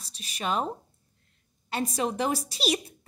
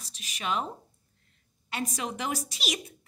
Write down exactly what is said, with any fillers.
to show. And so those teeth